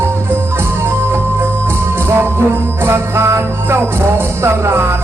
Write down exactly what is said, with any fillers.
ขอบคุณประธานเจ้าของตลาด